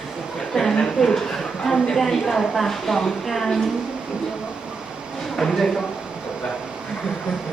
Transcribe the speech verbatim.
สามสิบทำการต่อปากสองครั้งอันนี้ได้ครับ